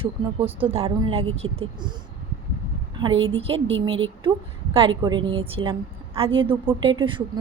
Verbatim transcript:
শুকনো পোস্ত দারুণ লাগে খেতে। আর এইদিকে ডিমের একটু কারি করে নিয়েছিলাম। আজকে দুপুরটা একটু শুকনো